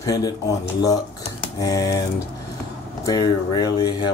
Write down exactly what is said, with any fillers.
dependent on luck and very rarely have